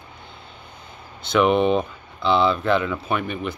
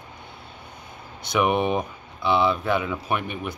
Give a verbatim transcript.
So uh, I've got an appointment with